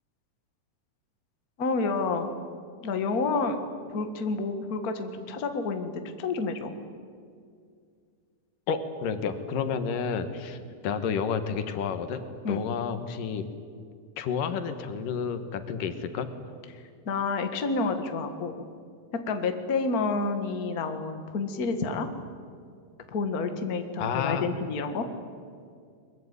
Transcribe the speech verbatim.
어, 야, 나 영화 볼, 지금 뭐 볼까 지금 좀 찾아보고 있는데 추천 좀 해줘. 어, 그래. 야, 그러면은 나도 영화 되게 좋아하거든? 응. 너가 혹시 좋아하는 장르 같은 게 있을까? 나 액션 영화도 좋아하고, 약간 맷 데이먼이 나온 본 시리즈 알아? 그 본 얼티메이터, 본 아, 아이덴티티 이런 거?